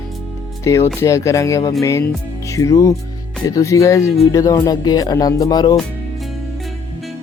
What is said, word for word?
ਤੇ ਉੱਥੇ ਕਰਾਂਗੇ ਆਪਾਂ ਮੇਨ ਸ਼ੁਰੂ। ਤੇ ਤੁਸੀਂ ਗਾਇਸ ਵੀਡੀਓ ਦਾ ਹੁਣ ਅੱਗੇ ਆਨੰਦ ਮਾਰੋ।